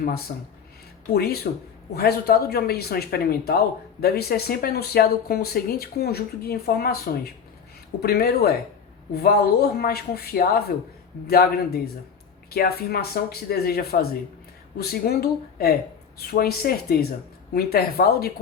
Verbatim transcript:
informação. Por isso, o resultado de uma medição experimental deve ser sempre enunciado como o seguinte conjunto de informações. O primeiro é o valor mais confiável da grandeza, que é a afirmação que se deseja fazer. O segundo é sua incerteza, o intervalo de